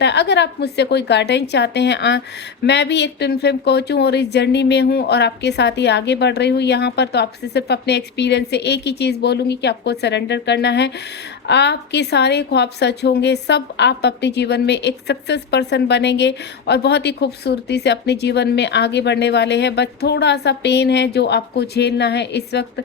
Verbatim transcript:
सकता है। अगर आप मुझसे कोई गाइडेंस चाहते हैं, आ, मैं भी एक ट्विन फ्लेम कोच हूँ और इस जर्नी में हूँ और आपके साथ ही आगे बढ़ रही हूँ यहाँ पर, तो आपसे सिर्फ अपने एक्सपीरियंस से एक ही चीज़ बोलूँगी कि आपको सरेंडर करना है। आपके सारे ख्वाब सच होंगे, सब आप अपने जीवन में एक सक्सेस पर्सन बनेंगे और बहुत ही खूबसूरती से अपने जीवन में आगे बढ़ने वाले हैं। बस थोड़ा सा पेन है जो आपको झेलना है इस वक्त।